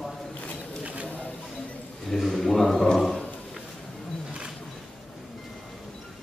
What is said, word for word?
இது மூணாவது